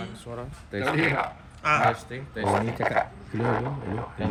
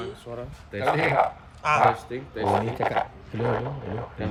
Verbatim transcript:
Suara testing. Ah. Testing, testing. Oh, ini kata. Halo, halo, halo.